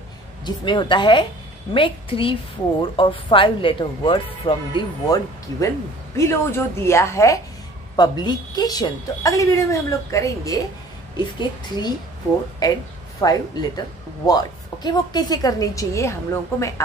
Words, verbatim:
जिसमें होता है मेक थ्री फोर और five letter words from the word given below, जो दिया है पब्लिकेशन। तो अगली वीडियो में हम लोग करेंगे इसके three four and five letter words. Okay, वो कैसे करनी चाहिए हम लोगों को मैं